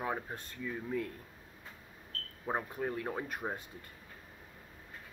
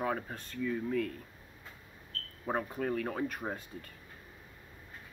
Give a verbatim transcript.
trying to pursue me when I'm clearly not interested.